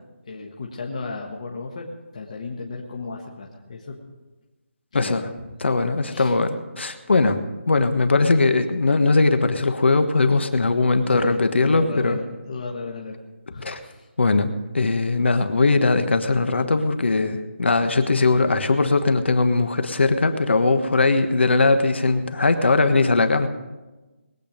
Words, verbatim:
eh, escuchando a Warren Buffett, trataría de entender cómo hace plata. Eso Eso, está bueno, eso está muy bueno. Bueno, bueno, me parece que, no, no sé qué te pareció el juego, podemos en algún momento repetirlo, Estuvo re pero bueno, estuvo re bueno. bueno, eh, nada, voy a ir a descansar un rato porque, nada, yo estoy seguro, ah, yo por suerte no tengo a mi mujer cerca, pero a vos por ahí de la nada te dicen, a esta hora venís a la cama.